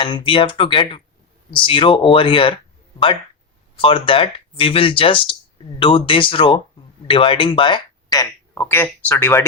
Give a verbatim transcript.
and we have to get zero over here, but for that we will just do this row dividing by ten. Okay, so dividing